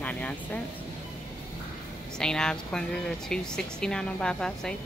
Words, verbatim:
ninety-nine cents. Saint Ives cleanser are two sixty-nine on buy five save